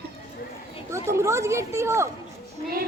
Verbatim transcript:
तो तुम रोज गिरती हो?